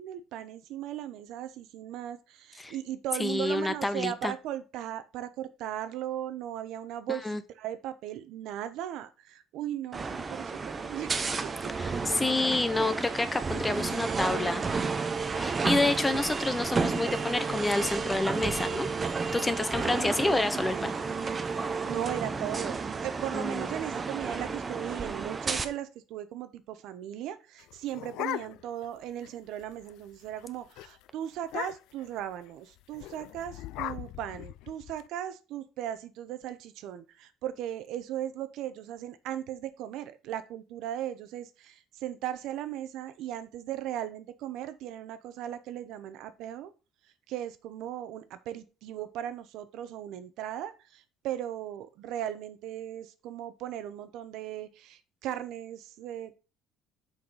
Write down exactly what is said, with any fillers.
el pan encima de la mesa así sin más y, y todo el mundo Sí, lo una manosea para tablita. cortar, para cortarlo, no había una Mm, bolsita de papel, nada. Uy, no, qué terrible. sí, no, creo que acá pondríamos una tabla. Y de hecho nosotros no somos muy de poner comida al centro de la mesa, ¿no? ¿Tú sientes que en Francia sí o era solo el pan? No, era todo. Eh, por lo menos en esa comunidad en la que estuve y en muchas de las que estuve como tipo familia, siempre ponían todo en el centro de la mesa. Entonces era como, tú sacas tus rábanos, tú sacas tu pan, tú sacas tus pedacitos de salchichón, porque eso es lo que ellos hacen antes de comer. La cultura de ellos es sentarse a la mesa y antes de realmente comer tienen una cosa a la que le llaman apéro, que es como un aperitivo para nosotros o una entrada, pero realmente es como poner un montón de carnes, eh,